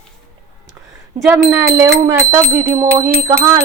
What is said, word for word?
जब न लेऊ मैं तब विधि मोही, कहाँ